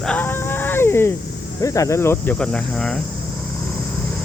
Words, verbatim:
เฮ้ยแต่แล้วรถเดี๋ยวก่อนนะฮะ